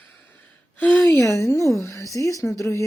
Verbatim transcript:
Я, ну, звісно, другі